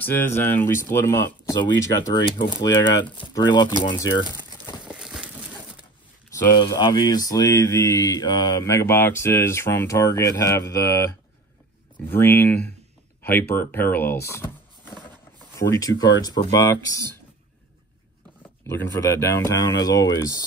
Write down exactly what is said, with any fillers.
and we split them up. So we each got three. Hopefully I got three lucky ones here. So obviously the uh, mega boxes from Target have the green hyper parallels. forty-two cards per box. Looking for that downtown as always.